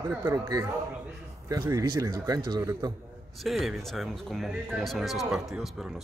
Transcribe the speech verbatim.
Espero que te hace difícil en su cancha, sobre todo. Sí, bien sabemos cómo, cómo son esos partidos, pero nos